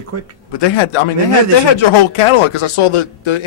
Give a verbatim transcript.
quick. But they had, I mean, they, they had, they had your whole catalog because I saw the, the